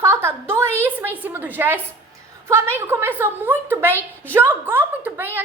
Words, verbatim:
falta duríssima em cima do Gerson. O Flamengo começou muito bem, jogou muito bem,